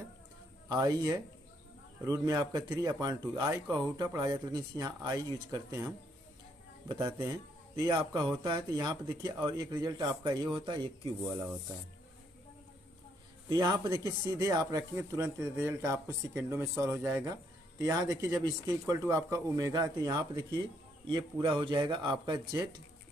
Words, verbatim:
आई है रूट में आपका थ्री अपॉन टू। आई का होता पढ़ा जाता है लेकिन यहाँ आई यूज करते हैं हम, बताते हैं। तो ये आपका होता है, तो यहाँ पर देखिए, और एक रिजल्ट आपका ये होता है, एक क्यूब वाला होता है। तो यहाँ पर देखिए सीधे आप रखेंगे, तुरंत रिजल्ट आपको सेकेंडों में सॉल्व हो जाएगा। तो यहाँ देखिए जब इसके इक्वल टू आपका ओमेगा, तो यहाँ पर देखिए ये पूरा हो जाएगा आपका जेड